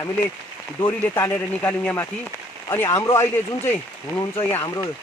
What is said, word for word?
हामीले डोरीले तानेर निकाल्यौं यहाँ माथि। अनि हाम्रो अहिले जुन चाहिँ हुनुहुन्छ यहाँ हाम्रो